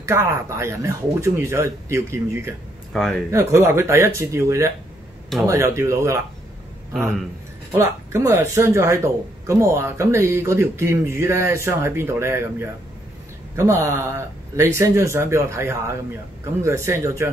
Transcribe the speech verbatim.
加拿大人咧好中意走去釣劍魚嘅，係，因為佢話佢第一次釣嘅啫，咁啊又釣到噶啦。嗯，好啦，咁啊傷咗喺度，咁我話咁你嗰條劍魚咧傷喺邊度咧咁樣？咁啊你 send 張相俾我睇下咁樣，咁佢 send 咗張。